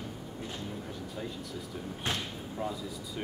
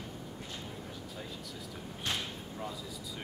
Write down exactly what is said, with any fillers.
meeting room presentation system, which comprises two